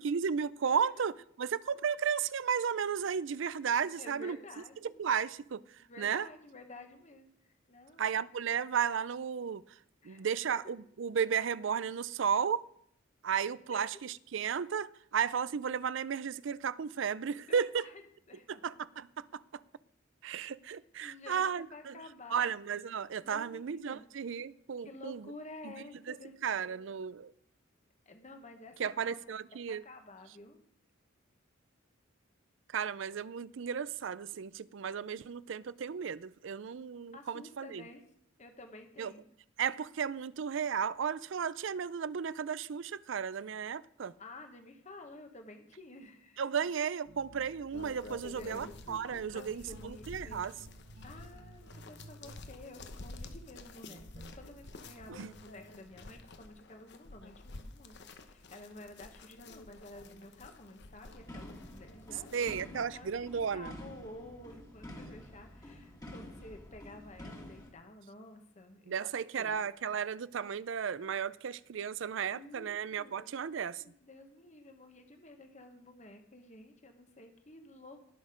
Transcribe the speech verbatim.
quinze mil conto, você compra uma criancinha mais ou menos aí de verdade, É sabe? Não precisa ser verdade. de plástico, né? Verdade, verdade mesmo. Não, Aí a mulher vai lá no. Deixa o, o bebê reborn no sol, aí o plástico esquenta, aí fala assim: vou levar na emergência que ele tá com febre. de jeito Ai, pra acabar. olha, mas ó, eu tava me mijando Nossa, de rir que com, com loucura o é vídeo essa desse desse. cara no, É, não, mas que essa apareceu moda é pra aqui. acabar, viu? Cara, mas é muito engraçado, assim, tipo, mas ao mesmo tempo eu tenho medo. Eu não, como eu te Assusta, falei, né? Eu também eu, tenho. é porque é muito real. Olha, eu te falar, eu tinha medo da boneca da Xuxa, cara, da minha época. Ah, nem me fala, eu também tinha. Eu ganhei, eu comprei uma e Nossa, depois eu você joguei ela ganhou de mim. fora. Eu joguei em Acho que eu cima do morri de medo. terraço. Ah, se fosse pra você, eu morri de medo de boneca. Toda vez que eu ganhava uma boneca da minha mãe, principalmente aquelas normalmente muito. Ela não era da Xuxa, não, mas ela era do meu tamanho, sabe? Aquelas bonecas Sei, assim, aquelas quase grandona. fechava o olho quando você fechava. Quando você pegava ela, deitava, nossa, eu Dessa aí que assustei. era, que ela era do tamanho da, maior do que as crianças na época, né? Minha avó tinha uma dessa. Deus me livre, eu morria de medo daquelas bonecas, gente. Eu não sei que louco